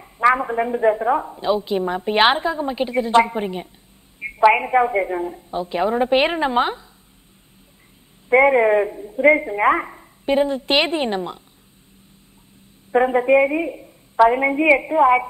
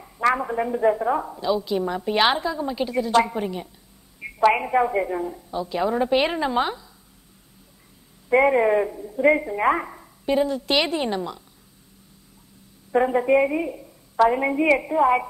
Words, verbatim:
நாமக்கல்ல இருந்து பேசுறோம். ஓகேம்மா, இப்ப யாருக்காகம்மா கேட்டு தெரிஞ்சுக்க போறீங்க? பையனுக்காக கேக்குறாங்க. ஓகே, அவரோட பேர் என்னம்மா? பேரு சுரேஷுங்க. பிறந்த தேதி என்னம்மா? பிறந்த தேதி பதினஞ்சு எட்டு ஆயிரத்தி